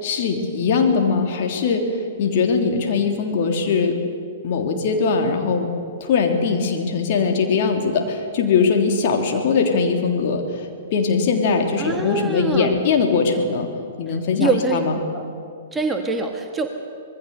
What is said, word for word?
是一样的吗？还是你觉得你的穿衣风格是某个阶段，然后突然定型成现在这个样子的？就比如说你小时候的穿衣风格变成现在，就是有没有什么啊。演变的过程呢？你能分享有的有的，一下吗？真有真有。就